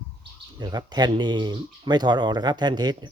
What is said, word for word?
นะครับแท่นนี่ไม่ถอดออกนะครับแท่นเทส